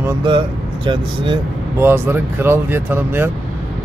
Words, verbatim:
Şu anda kendisini Boğazların kralı diye tanımlayan